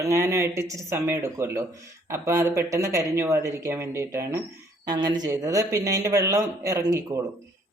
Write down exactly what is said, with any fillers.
ഇറങ്ങാനായിട്ട് ഇച്ചിരി സമയം എടുക്കുമല്ലോ, അപ്പോൾ അത് പെട്ടെന്ന് കരിഞ്ഞു പോകാതിരിക്കാൻ വേണ്ടിയിട്ടാണ് അങ്ങനെ ചെയ്തത്. പിന്നെ അതിൻ്റെ വെള്ളം ഇറങ്ങിക്കോളും.